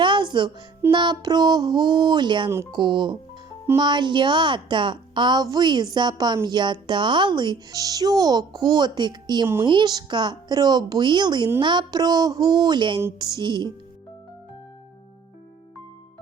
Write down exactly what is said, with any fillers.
разу на прогулянку. Малята, а ви запам'ятали, що котик і мишка робили на прогулянці?